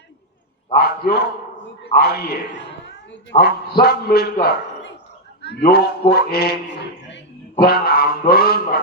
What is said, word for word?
साथियों, आइए हम सब मिलकर योग को एक जन आंदोलन